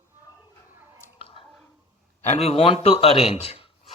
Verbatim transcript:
and we want to arrange